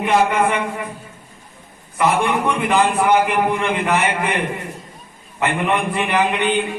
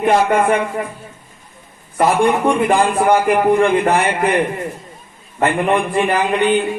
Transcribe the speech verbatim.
आकर्षक सादुलपुर विधानसभा के पूर्व विधायक भाई मनोज जी नांगड़ी